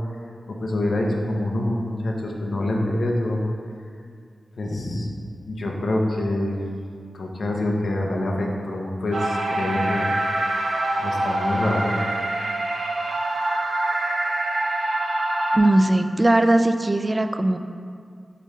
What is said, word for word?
o pues hubiera dicho como no, muchachos, pues no hablen de eso, pues yo creo que tuvo que haber sido que de verdad le afectó, pues eh, está muy raro. No sé, la verdad sí quisiera como